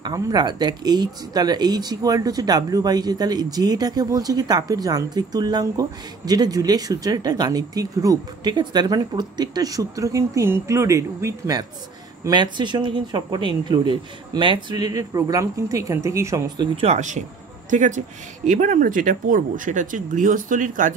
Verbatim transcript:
আমরা দেখ এইচ তাহলে এইচ ইকুয়াল টু হচ্ছে ডাব্লিউ বাই জে, তাহলে যেটাকে বলছে কি তাপের যান্ত্রিক তুল্যাঙ্ক, যেটা জুলের সূত্রের একটা গাণিতিক রূপ, ঠিক আছে। তার মানে প্রত্যেকটা সূত্র কিন্তু ইনক্লুডেড উইথ ম্যাথস, ম্যাথসের সঙ্গে কিন্তু সবকটা ইনক্লুডেড, ম্যাথস রিলেটেড প্রোগ্রাম কিন্তু এখান থেকেই সমস্ত কিছু আসে, ঠিক আছে। এবার আমরা যেটা পড়বো সেটা হচ্ছে গৃহস্থলীর কাজে